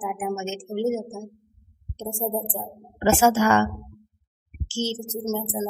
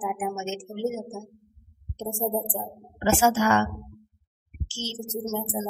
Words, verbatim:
ताटामध्ये ठेवले जातात. प्रसादाचा प्रसाद हा खीर, चुरम्याचा